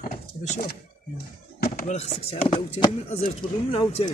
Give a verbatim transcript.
دابا شوف دابا خصك تعاود عاوتاني من الازر توريهم عاوتاني